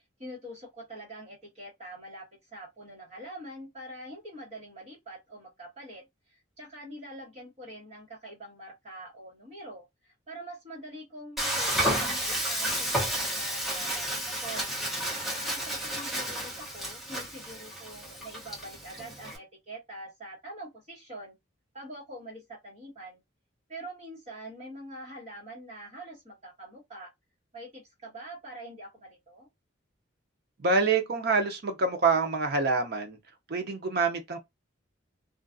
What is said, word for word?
Tinutusok ko talaga ang etiketa malapit sa puno ng halaman para hindi madaling malipat o magkapalit. Tsaka nilalagyan ko rin ng kakaibang marka o numero para mas madali kong makita kung alin ang orihinal na galing ito. Kapag naglilinis ako, sinisiguro kong naibabalik agad ang etiketa sa tamang posisyon bago ako umalis sa taniman. Pero minsan, may mga halaman na halos magkakamuka. May tips ka ba para hindi ako malito? Bale, kung halos magkamukha ang mga halaman, pwedeng gumamit ng